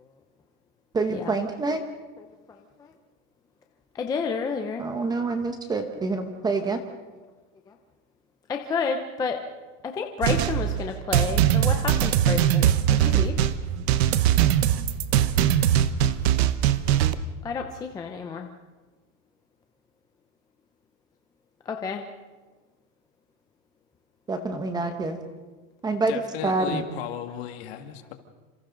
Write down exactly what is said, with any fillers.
So you yeah. playing tonight? I did earlier. Oh no, I missed it. Are you gonna play again? I could, but I think Bryson was gonna play. So what happened to Bryson? Did he leave? I don't see him anymore. Okay. Definitely not here. I invited Definitely, Scott. Probably has.